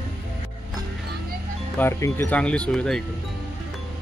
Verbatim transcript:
पार्किंगची चांगली सुविधा इकडे.